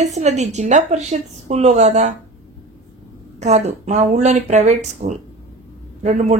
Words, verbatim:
చేస్తున్నది జిల్లా పరిషత్ స్కూల్లో కాదా? కాదు, మా ఊళ్ళోని ప్రైవేట్ స్కూల్. రెండు మూడు